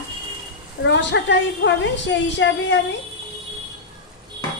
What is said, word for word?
রসা টাইপ হবে, সেই হিসাবে আমি